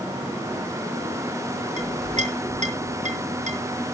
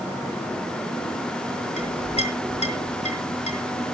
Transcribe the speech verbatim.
(no speech)